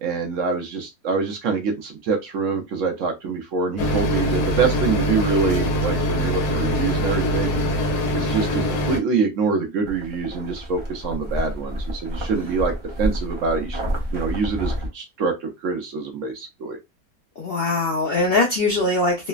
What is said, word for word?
and I was just I was just kind of getting some tips from him because I talked to him before, and he told me that the best thing to do, really, like when you're looking at reviews and everything, is just to completely ignore the good reviews and just focus on the bad ones. He said you shouldn't be like defensive about it. You should, you know, use it as constructive criticism, basically. Wow, and that's usually like the